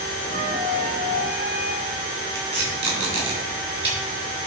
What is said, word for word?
(no speech)